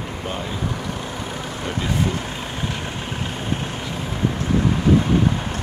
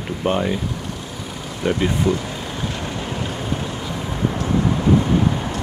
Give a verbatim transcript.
to buy rabbit food.